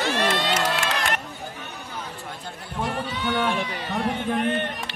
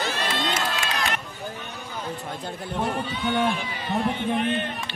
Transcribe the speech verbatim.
খেলা